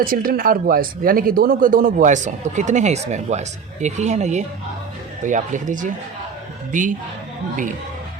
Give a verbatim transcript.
Children are boys, यानी कि दोनों के दोनों बॉयज़ हों, तो कितने हैं इसमें बॉयज़? एक ही है ना ये, तो ये आप लिख दीजिए बी बी।